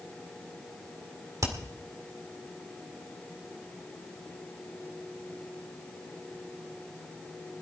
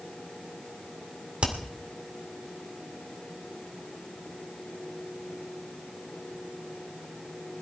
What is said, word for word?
(no speech)